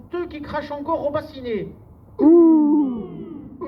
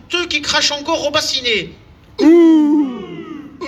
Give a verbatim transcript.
Ceux qui crachent encore au bassinet. Ouh.